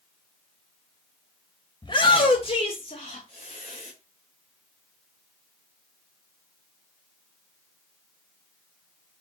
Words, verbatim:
Oh, jeez.